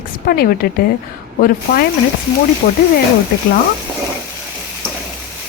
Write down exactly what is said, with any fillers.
Mix பண்ணி விட்டுட்டு ஒரு ஃபைவ் மினிட்ஸ் மூடி போட்டு வேக விட்டுக்கலாம்.